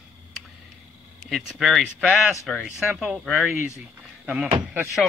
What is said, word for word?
It's very fast, very simple, very easy. I'm gonna, let's show